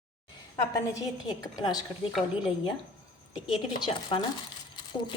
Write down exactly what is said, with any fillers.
ਆਪਾਂ ਨੇ ਜੀ ਇੱਥੇ ਇੱਕ ਪਲਾਸਟਿਕ ਦੀ ਕੌਲੀ ਲਈ ਆ ਤੇ ਇਹਦੇ ਵਿੱਚ ਆਪਾਂ ਨਾ ਟੂਟੀ